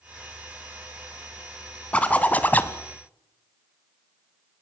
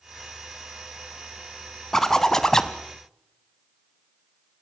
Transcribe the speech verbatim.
(no speech)